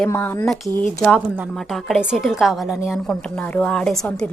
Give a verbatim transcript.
మా అన్నకి జాబ్ ఉందన్నమాట, అక్కడే సెటిల్ కావాలని అనుకుంటున్నారు. ఆడే సొంత